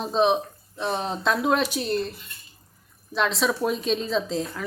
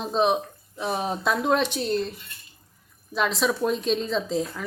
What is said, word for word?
मग तांदूळाची जाडसर पोळी केली जाते आणि